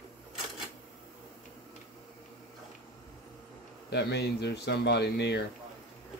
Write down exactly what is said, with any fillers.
That means there's somebody near.